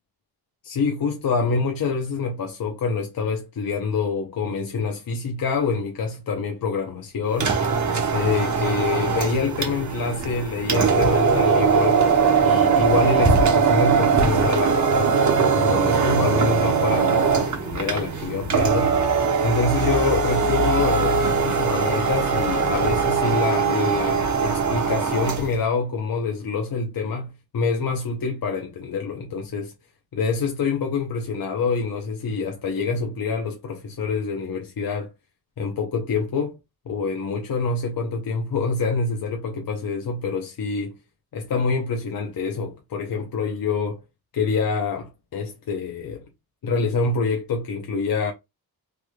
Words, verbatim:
Sí, justo a mí muchas veces me pasó cuando estaba estudiando, como mencionas, física o en mi caso también programación, eh, que veía el tema en clase, leía el tema en el libro y igual y la explicación del profesor a lo mejor, no, o al menos no para mí, era la que yo aprendo. Entonces yo recurro a diferentes herramientas y a veces sí la, la explicación que me da o cómo desglosa el tema me es más útil para entenderlo. Entonces... De eso estoy un poco impresionado y no sé si hasta llega a suplir a los profesores de universidad en poco tiempo o en mucho, no sé cuánto tiempo sea necesario para que pase eso, pero sí está muy impresionante eso. Por ejemplo, yo quería este realizar un proyecto que incluía